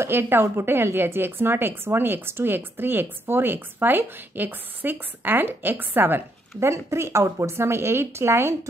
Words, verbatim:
എട്ട് output എഴുതിയാച്ചു. X not, X one, X to, X three, X four, X five, X six and X seven. Then three outputs. நம்ம eight line